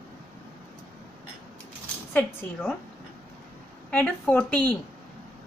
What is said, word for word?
set zero and fourteen